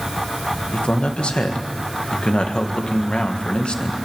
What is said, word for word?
He flung up his head and could not help looking round for an instant.